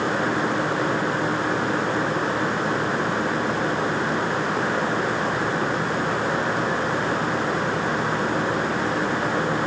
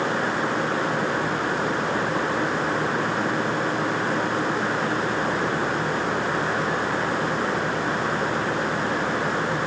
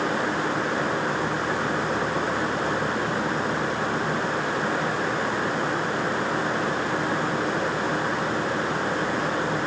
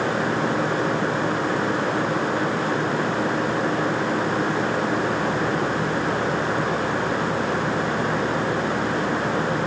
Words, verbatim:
(no speech)